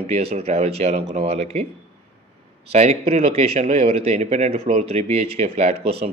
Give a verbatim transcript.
ఎంటీఎస్లో travel చేయాలనుకున్న వాళ్ళకి. సైనిక్ పురి లొకేషన్లో ఎవరైతే independent floor three BHK flat కోసం